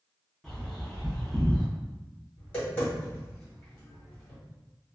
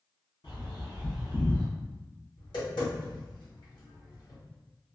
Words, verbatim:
(no speech)